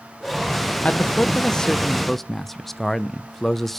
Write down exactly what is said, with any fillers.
At the foot of a certain postmaster's garden flows a